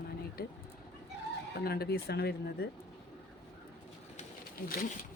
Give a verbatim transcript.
കാണാനായിട്ട് പന്ത്രണ്ട് പീസാണ് വരുന്നത്. ഇതും